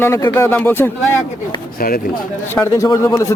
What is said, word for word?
অন্য ক্রেতার দাম বলছে সাড়ে তিনশো সাড়ে তিনশো পর্যন্ত বলেছে।